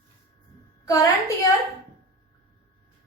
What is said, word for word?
current year